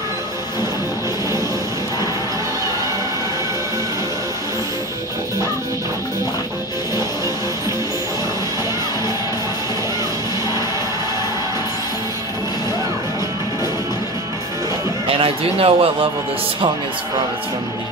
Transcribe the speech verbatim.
And I do know what level this song is from. It's from the